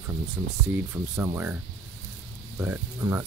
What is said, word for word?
from some seed from somewhere, but I'm not